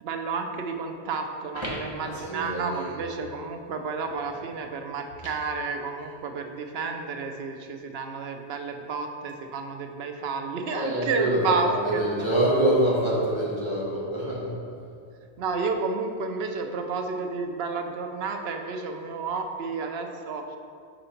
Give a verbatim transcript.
bello anche di contatto, no? Per immaginare, no? Invece comunque poi dopo alla fine per marcare, comunque per difendere si, ci si danno delle belle botte, si fanno dei bei falli anche nel basket. Il gioco fa parte del gioco. No, io comunque invece a proposito di bella giornata, invece un mio hobby adesso